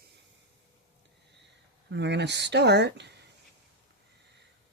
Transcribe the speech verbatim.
And we're going to start